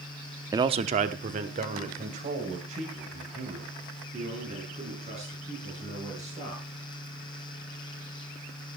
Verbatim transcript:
It also tried to prevent government control of people in the kingdom, feeling that it couldn't trust the people to know where to stop.